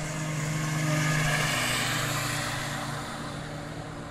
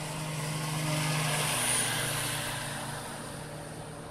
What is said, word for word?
(no speech)